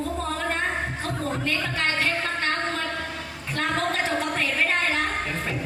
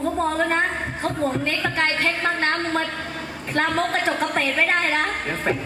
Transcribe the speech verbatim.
เขามองแล้วนะเขาห่วงเน็กประกายเพชรบ้างนะมึงมาลามกกระจกกระเปดไม่ได้นะ